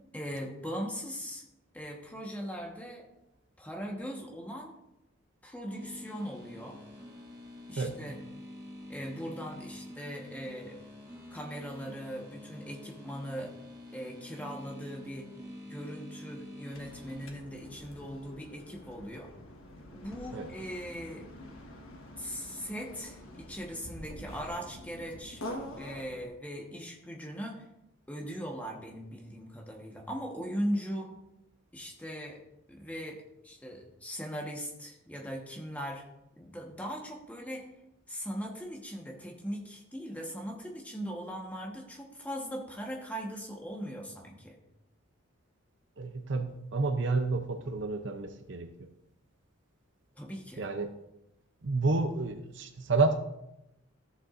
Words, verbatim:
e, bağımsız e, projelerde para göz olan prodüksiyon oluyor. İşte evet. e, buradan işte e, kameraları, bütün ekipmanı e, kiraladığı bir görüntü yönetmeninin de içinde olduğu bir ekip oluyor. Bu evet. e, set içerisindeki araç gereç e, ve iş gücünü ödüyorlar benim bildiğim kadarıyla. Ama oyuncu işte ve işte senarist ya da kimler da, daha çok böyle sanatın içinde, teknik değil de sanatın içinde olanlarda çok fazla para kaygısı olmuyor sanki. E, tabii ama bir yerde de o faturaların ödenmesi gerekiyor. Tabii ki. Yani bu işte sanat